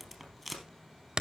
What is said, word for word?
(no speech)